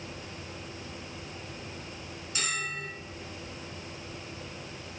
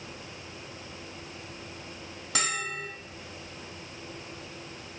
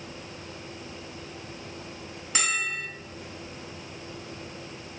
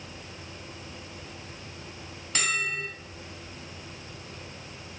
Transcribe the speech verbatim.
(no speech)